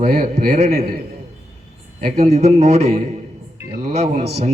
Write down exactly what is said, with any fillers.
ಪ್ರೇರಣೆ ಇದೆ. ಯಾಕಂದ್ರೆ ಇದನ್ನು ನೋಡಿ ಎಲ್ಲ ಒಂದು ಸಂಘ